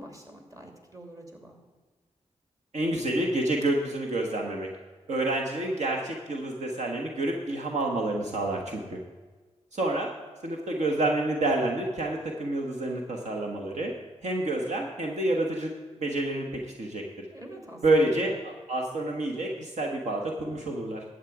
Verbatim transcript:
başlamak daha etkili olur acaba? En güzeli gece gökyüzünü gözlemlemek. Öğrencilerin gerçek yıldız desenlerini görüp ilham almalarını sağlar çünkü. Sonra sınıfta gözlemlerini değerlendirip kendi takım yıldızlarını tasarlamaları hem gözlem hem de yaratıcılık becerilerini pekiştirecektir. Evet aslında. Böylece astronomi ile kişisel bir bağ da kurmuş olurlar.